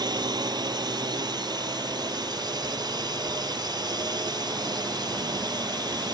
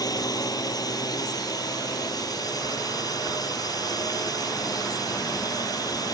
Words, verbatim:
(no speech)